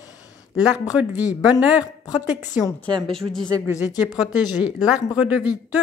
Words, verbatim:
L'arbre de vie, bonheur, protection. Tiens, ben je vous disais que vous étiez protégés. L'arbre de vie,